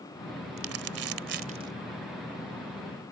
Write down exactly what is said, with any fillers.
(no speech)